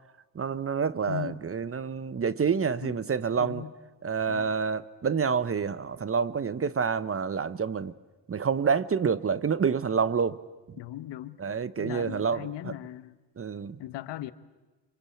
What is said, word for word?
nó nó rất là, Ừm. kiểu, nó giải trí nha. Khi mình xem Thành Long, Ừm. ờ, đánh nhau thì họ Thành Long có những cái pha mà làm cho mình mình không đoán trước được là cái nước đi của Thành Long luôn. Đúng, đúng. Đấy, Bây kiểu giờ như Thành mình hay Long nhất Thành là ừm. lần sau cao điểm.